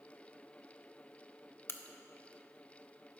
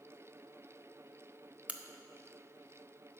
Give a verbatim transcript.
(no speech)